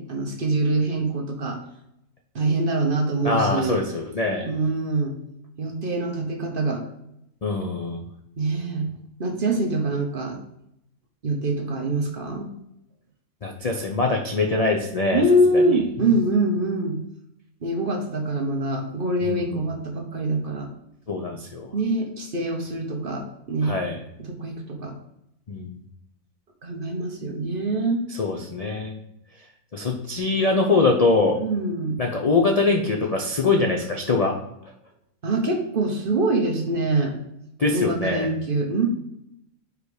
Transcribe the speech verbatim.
あの、スケジュール変更とか、大変だろうなと思うああ、そうでし、すよね。うーん、予定の立て方がうーん。ねえ、夏休みとかなんか予定とかありますか？夏休みまだ決めてないですうね、さすがーん、に。うんうんうん。ね、ごがつだからまだゴールデンウィーク終うん。わったばっかりだから、そうなんすよ。ね、帰省をするとか、ね、はい。どっか行くとかうん。考えますよね。そうすね。そちらの方だうと、ん。なんか大型連休とかすごいんじゃないすか、人が。あ、結構すごいですね。です大型連よね。休。うん。